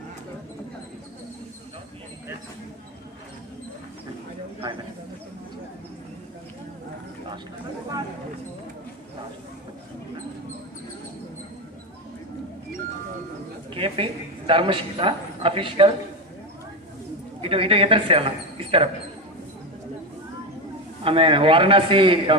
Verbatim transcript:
KP ధర్మశీల official ఇటు ఇటు ఇతర సేవ ఇస్తారు ఆమె వారణాసి